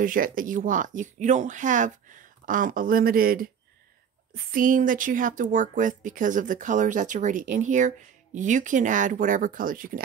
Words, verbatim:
yet that you want. You, you don't have um, a limited theme that you have to work with because of the colors that's already in here. You can add whatever colors. You can